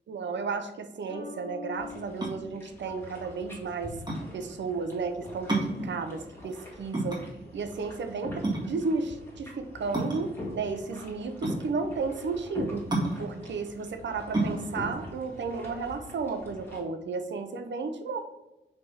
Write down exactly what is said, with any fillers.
Não, eu acho que a ciência, né, graças a Deus hoje a gente tem cada vez mais pessoas, né, que estão dedicadas, que pesquisam, e a ciência vem desmistificando, né, esses mitos que não têm sentido, porque se você parar para pensar, não tem nenhuma relação uma coisa com a outra, e a ciência vem te